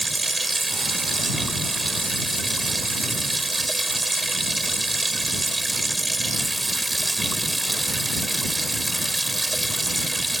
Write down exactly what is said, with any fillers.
(no speech)